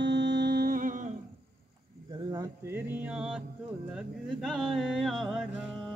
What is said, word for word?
गल्लां तेरियां तो लगदा है यारा।